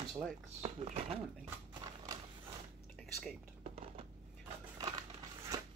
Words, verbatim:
and selects, which apparently escaped.